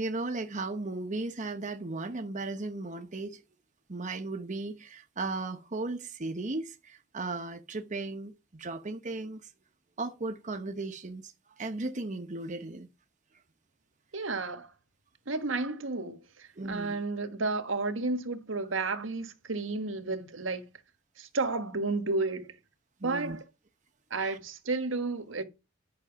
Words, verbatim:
You know, like how movies have that one embarrassing montage. Mine would be a whole series, uh, tripping, dropping things, awkward conversations, everything included in it. Yeah, like mine too. Mm. And the audience would probably scream with like, "Stop, don't do it." Mm. But I'd still do it